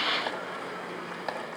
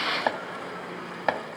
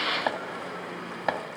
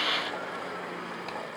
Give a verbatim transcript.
(no speech)